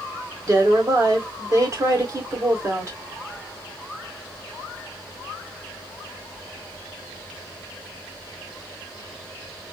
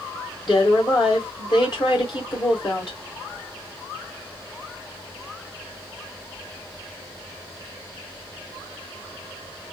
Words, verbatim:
Dead or alive, they try to keep the wolf out.